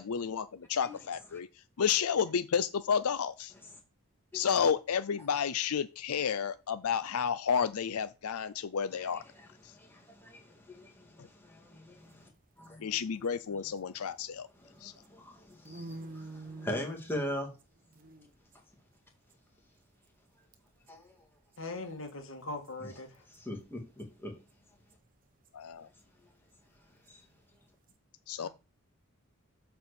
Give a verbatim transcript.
Willy Wonka and the Chocolate Factory, Michelle would be pissed the fuck off. So everybody should care about how hard they have gone to where they are in life. You should be grateful when someone tries to help us. Hey, Michelle. Hey, Niggas Incorporated. Wow. So